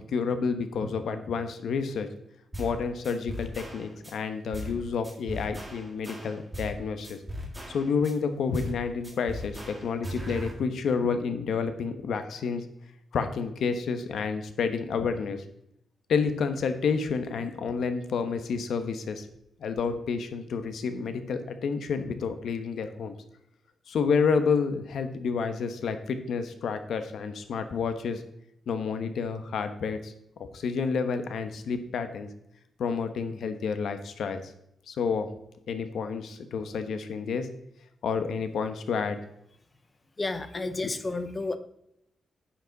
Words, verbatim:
curable because of advanced research, modern surgical techniques, and the use of A I in medical diagnosis. So, during the COVID nineteen crisis, technology played a crucial role in developing vaccines, tracking cases, and spreading awareness. Teleconsultation and online pharmacy services allowed patients to receive medical attention without leaving their homes. So, wearable health devices like fitness trackers and smartwatches now monitor heart rates, oxygen level, and sleep patterns, promoting healthier lifestyles. So, any points to suggest in this, or any points to add? Yeah, I just want to